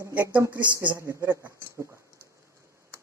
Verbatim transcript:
एकदम क्रिस्पी झाले बरं का.